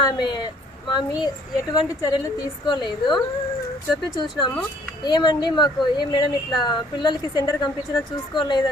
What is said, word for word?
ఆమె మా మీ ఎటువంటి చర్యలు తీసుకోలేదు. చెప్పి చూసినాము, ఏమండి మాకు ఏ మేడం ఇట్లా పిల్లలకి సెంటర్ పంపించినా చూసుకోలేదు